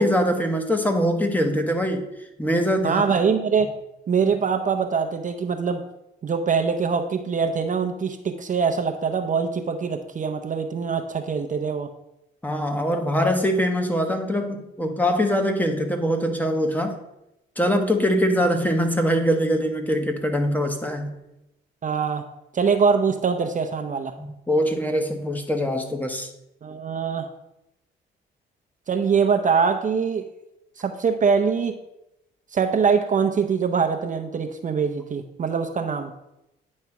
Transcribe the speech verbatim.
ज्यादा फेमस था, सब हॉकी खेलते थे भाई। मेजर हाँ ध्यान। भाई, मेरे मेरे पापा बताते थे कि मतलब जो पहले के हॉकी प्लेयर थे ना, उनकी स्टिक से ऐसा लगता था बॉल चिपक ही रखी है, मतलब इतना अच्छा खेलते थे वो। हाँ, और भारत से ही फेमस हुआ था, मतलब वो काफी ज्यादा खेलते थे, बहुत अच्छा वो था। चल अब तो क्रिकेट ज्यादा फेमस है भाई, गली गली में क्रिकेट का डंका बजता है। हाँ चल, एक और पूछता हूँ तेरे से आसान वाला। कोच मेरे से पूछता जा आज तो बस। आ, चल ये बता कि सबसे पहली सैटेलाइट कौन सी थी जो भारत ने अंतरिक्ष में भेजी थी, मतलब उसका नाम।